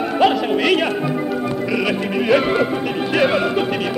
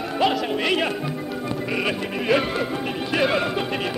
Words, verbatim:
Guarda se lo veia, resti di letto, tutti mi chiamano, tutti mi